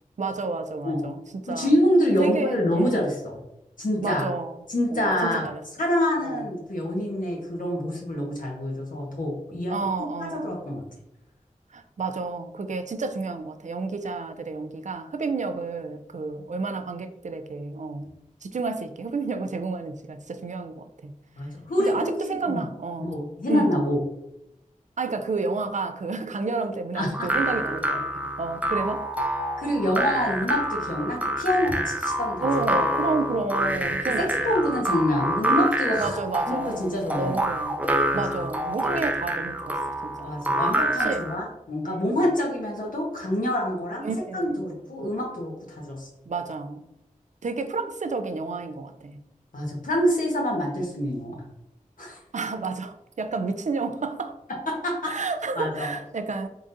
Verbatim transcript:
맞아, 맞아, 맞아. 어. 그 진짜 주인공들이 되게, 연기를 너무 음, 잘했어. 맞아. 진짜. 진짜 진짜 잘했어. 사랑하는 그 연인의 그런 모습을 너무 잘 보여줘서 더 어, 이야기에 푹 어. 빠져들었던 것 같아. 맞아. 그게 진짜 중요한 것 같아. 연기자들의 연기가 흡입력을 그 얼마나 관객들에게 어, 집중할 수 있게 흡입력을 제공하는지가 진짜 중요한 것 같아. 맞아. 근데 그리고 아직도 혹시 생각나. 음, 어. 뭐 음. 생각나고 아, 그러니까 그 영화가 그 강렬함 때문에 아직도 생각이 나더라고. 어, 그래서? 그리고 영화 음악도 기억나? 그 피아노 같이 치던 어, 가사. 그럼, 그럼. 그 색소폰 부는 장면, 음악도 맞아, 그런 거 맞아. 진짜 너무 좋아해. 좋아. 맞아. 모든 게 다 너무 좋았어, 진짜. 맞아, 완벽한 사실, 조화. 뭔가 몽환적이면서도 강렬한 거랑 음, 색감도 음. 그렇고 음악도 그렇고 다 좋았어. 맞아. 되게 프랑스적인 영화인 것 같아. 맞아, 프랑스에서만 만들 수 있는 영화. 아, 맞아. 약간 미친 영화. 맞아. 약간